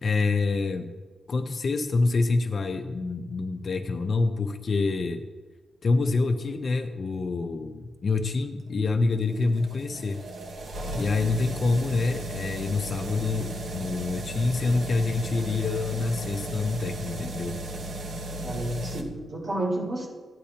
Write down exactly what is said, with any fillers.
Quanto sexta, eu não sei se a gente vai num Tecno ou não, porque tem um museu aqui, né? O Inhotim, e a amiga dele queria muito conhecer. E aí não tem como, né? é, ir no sábado no Inhotim, sendo que a gente iria na sexta no Tecno, entendeu? Cara, ia ser totalmente impossível.